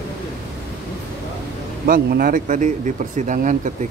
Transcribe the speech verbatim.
Bang, menarik tadi di persidangan ketika